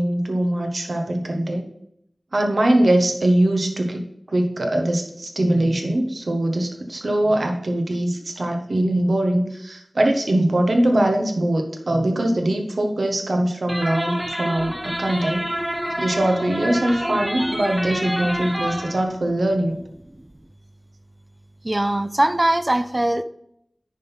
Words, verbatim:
consuming too much rapid content, our mind gets uh, used to qui- quick uh, this stimulation, so the s- slower activities start feeling boring. But it's important to balance both uh, because the deep focus comes from long form uh, content. So the short videos are fun, but they should not replace the thoughtful learning. Yeah, sometimes I feel